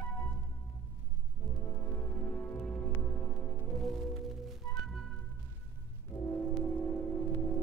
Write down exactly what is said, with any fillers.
(no speech)